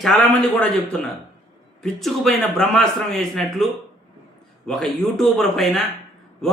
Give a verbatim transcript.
చాలామంది కూడా చెప్తున్నారు, పిచ్చుకు పైన బ్రహ్మాస్త్రం వేసినట్లు ఒక యూట్యూబర్ పైన